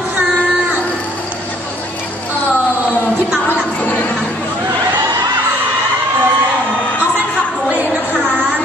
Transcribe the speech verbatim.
ค่ะเอ่อพี่ปั๊กเราอยากคุยเลยนะคะเอาแฟนคลับหนูเองนะคะ